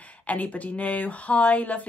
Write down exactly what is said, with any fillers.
anybody new. Hi, lovely